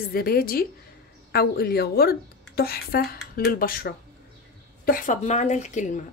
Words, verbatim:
الزبادي او الياغورت تحفه للبشره، تحفه بمعنى الكلمه.